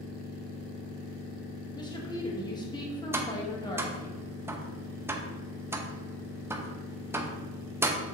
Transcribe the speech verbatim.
Mister Peter, do you speak for White or Dark?